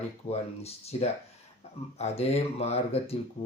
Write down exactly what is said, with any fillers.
കാണിക്കുവാനും നിശ്ചിത അതേ മാർഗത്തിൽ